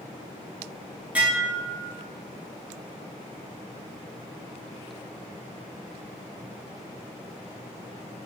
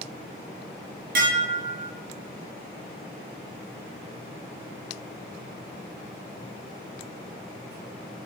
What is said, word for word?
(no speech)